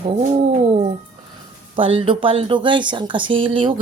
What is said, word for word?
Oh, paldo-paldo guys, ang kasili.